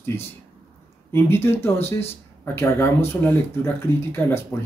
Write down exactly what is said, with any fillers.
justicia. Invito entonces a que hagamos una lectura crítica de las políticas